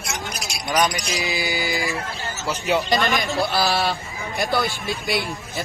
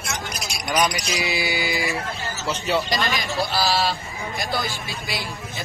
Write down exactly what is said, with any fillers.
Marami si Boss Joe. Ano yan po? Uh, ito split pail.